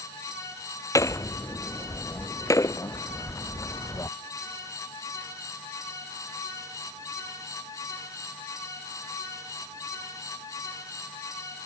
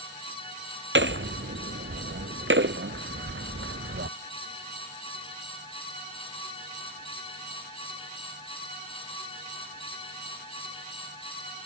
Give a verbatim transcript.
(no speech)